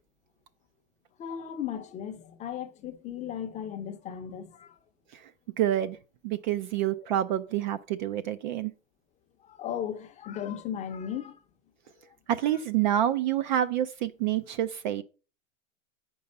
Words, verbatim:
Uh, much less. I actually feel like I understand this. Good, because you'll probably have to do it again. Oh, don't remind me. At least now you have your signature say.